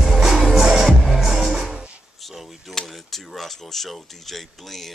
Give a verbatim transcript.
So we doing the T Roscoe Show, D J Blend.